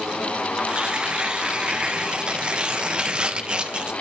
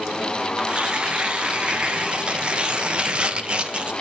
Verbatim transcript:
(no speech)